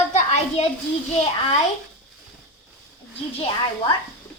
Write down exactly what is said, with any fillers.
The idea D J I. D J I what?